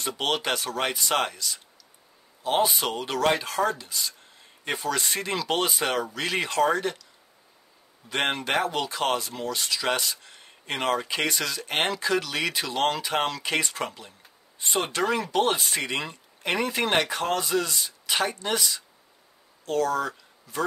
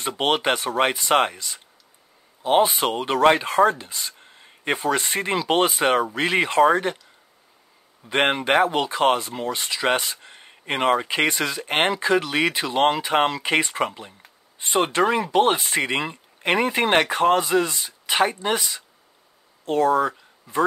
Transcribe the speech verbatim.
the bullet that's the right size. Also, the right hardness. If we're seating bullets that are really hard, then that will cause more stress in our cases and could lead to long-term case crumpling. So during bullet seating, anything that causes tightness or